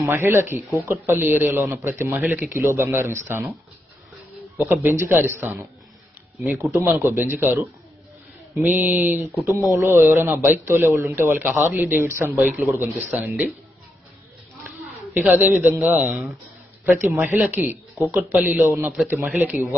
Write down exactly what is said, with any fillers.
మహిళకి కూకట్పల్లి ఏరియాలో ఉన్న ప్రతి మహిళకి కిలో బంగారం ఇస్తాను, ఒక బెంజ్ కార్ ఇస్తాను. మీ కుటుంబానికి ఒక బెంజ్ కారు, మీ కుటుంబంలో ఎవరైనా బైక్ తోలే వాళ్ళు ఉంటే వాళ్ళకి హార్లీ డేవిడ్సన్ బైక్లు కూడా కొనిపిస్తానండి. ఇక అదేవిధంగా ప్రతి మహిళకి కూకట్పల్లిలో ఉన్న ప్రతి మహిళకి